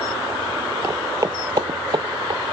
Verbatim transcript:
(no speech)